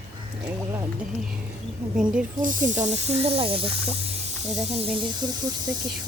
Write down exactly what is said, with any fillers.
এগুলো দেখি ভেন্ডির ফুল কিন্তু অনেক সুন্দর লাগে দেখতে। এই দেখেন ভেন্ডির ফুল ফুটছে কি